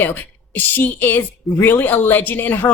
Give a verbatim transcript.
She is really a legend in her